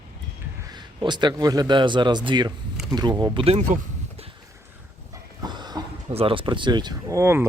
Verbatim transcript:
Ось так виглядає зараз двір другого будинку. Зараз працюють он